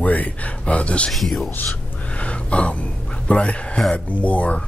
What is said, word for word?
way uh, this heals. Um, but I had more